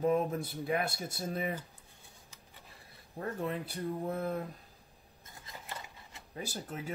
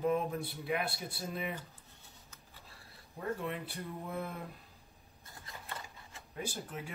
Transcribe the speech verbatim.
bulb and some gaskets in there. We're going to uh, basically give